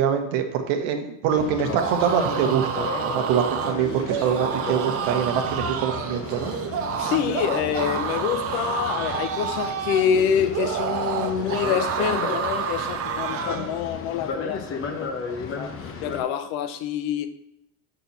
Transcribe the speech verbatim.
Obviamente, porque en, por lo que me estás contando a ti te gusta, o sea, tú lo haces también porque es algo que a ti te gusta y además tienes el conocimiento, ¿no? Sí, eh, me gusta, a ver, hay cosas que, que son muy de experto, ¿no? Que eso a lo mejor no, no las veas. Yo trabajo así